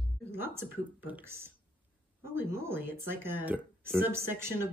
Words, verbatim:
There's lots of poop books. Holy moly, it's like a there, subsection of